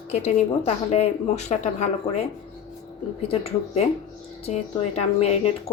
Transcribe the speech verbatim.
কেটে নিব, তাহলে মশলাটা ভালো করে ভিতর ঢুকবে। যেহেতু এটা আমি ম্যারিনেট